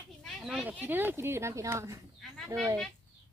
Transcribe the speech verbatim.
น้องกับขี้ดื้อขี้ดื้อน้ำพี่น้องโดย